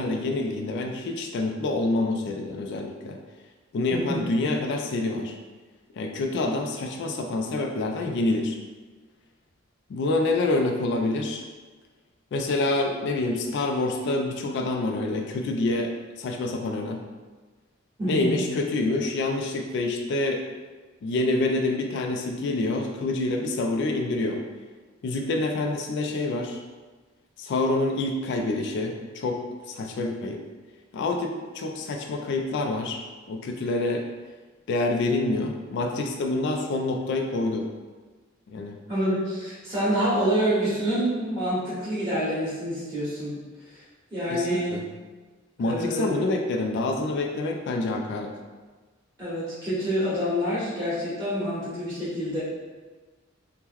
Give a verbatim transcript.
yenildiğinde ben hiç de mutlu olmam o seriden özellikle. Bunu yapan dünya kadar seri var. Yani kötü adam saçma sapan sebeplerden yenilir. Buna neler örnek olabilir? Mesela ne bileyim Star Wars'ta birçok adam var öyle kötü diye saçma sapan ölen. Neymiş? Kötüymüş. Yanlışlıkla işte yeni Veden'in bir tanesi geliyor, kılıcıyla bir savuruyor, indiriyor. Yüzüklerin Efendisi'nde şey var. Sauron'un ilk kaybedişi. Çok saçma bir kayıp. O tip çok saçma kayıplar var. O kötülere değer verilmiyor. Matrix de bundan son noktayı koydu. Yani. Anladım. Sen daha olay örgüsünün mantıklı ilerlemesini istiyorsun. Yani... Kesinlikle. Matrix'ten evet. Bunu beklerim. Daha azını beklemek bence hakaret. Evet. Kötü adamlar gerçekten mantıklı bir şekilde